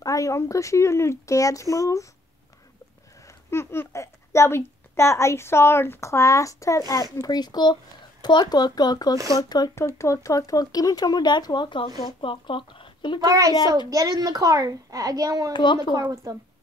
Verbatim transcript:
I, I'm gonna show you a new dance move that we that I saw in class at in preschool. Talk, talk, talk, talk, talk, talk, talk, talk, talk, talk. Give me some of that. Talk, talk, talk, talk, talk. Give me some of that. All right, so get in the car. I get one in the car with them.